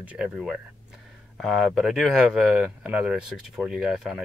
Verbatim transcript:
everywhere. Uh, but I do have a, another sixty-four gig iPhone